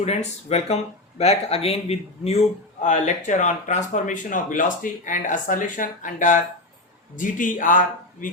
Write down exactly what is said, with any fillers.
Students, welcome back again with new uh, lecture on transformation of velocity and acceleration under G T R. We